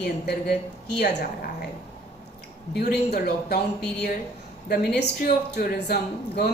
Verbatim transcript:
के अंतर्गत किया जा रहा है। During the lockdown period, the ministry of tourism